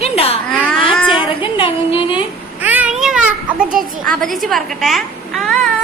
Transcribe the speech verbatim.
ചിറകുണ്ടോ കുഞ്ഞോന്? അപ്പൊ ചേച്ചി പറക്കട്ടെ.